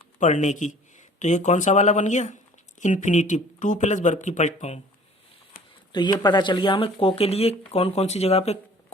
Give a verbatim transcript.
पढ़ने की। तो ये कौन सा वाला बन गया, इन्फिनिटिव, टू प्लस वर्ब की फर्स्ट फॉर्म। तो ये पता चल गया हमें को के लिए कौन कौन सी जगह पे